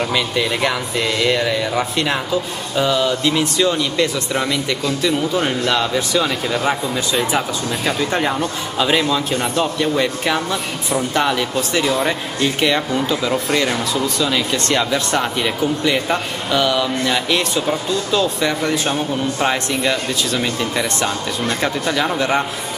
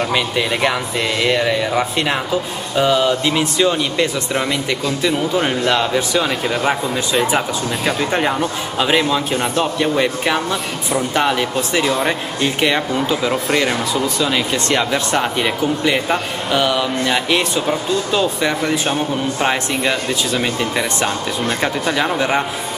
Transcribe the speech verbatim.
Veramente elegante e raffinato, eh, dimensioni e peso estremamente contenuto. Nella versione che verrà commercializzata sul mercato italiano avremo anche una doppia webcam frontale e posteriore, il che appunto per offrire una soluzione che sia versatile, completa ehm, e soprattutto offerta diciamo con un pricing decisamente interessante. Sul mercato italiano verrà